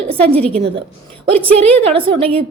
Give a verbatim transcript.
സഞ്ചരിക്കുന്നത്. ഒരു ചെറിയ തടസ്സം ഉണ്ടെങ്കിൽ